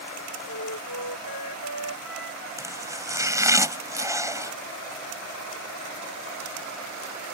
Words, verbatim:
(no speech)